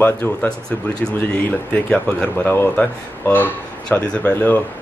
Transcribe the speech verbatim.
बात जो होता है सबसे बुरी चीज़ मुझे यही लगती है कि आपका घर भरा हुआ होता है और शादी से पहले